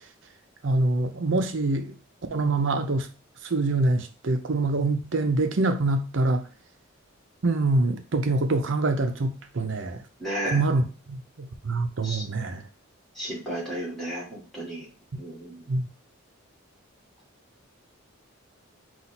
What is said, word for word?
あの、もしこのままあと数十年して車が運転できなくなったら、うん、時のことを考えたらちょっとね、ねえ、困るなと思うね。心配だよね、本当に。うん